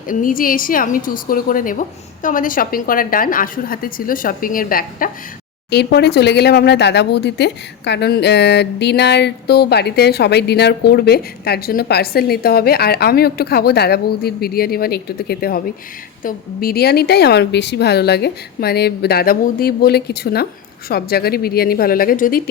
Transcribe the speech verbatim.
নিজে এসে আমি চুজ করে করে নেব। তো আমাদের শপিং করার ডান। আশুর হাতে ছিল শপিংয়ের ব্যাগটা। এরপরে চলে গেলাম আমরা দাদা বৌদিতে, কারণ ডিনার তো বাড়িতে সবাই ডিনার করবে, তার জন্য পার্সেল নিতে হবে। আর আমিও একটু খাবো, দাদা বৌদির বিরিয়ানি মানে একটু তো খেতে হবে। তো বিরিয়ানিটাই আমার বেশি ভালো লাগে, মানে দাদা বৌদি বলে কিছু না, সব জায়গারই বিরিয়ানি ভালো লাগে। যদি